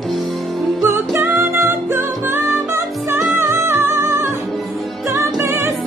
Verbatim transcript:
Bukan aku memaksa, tapi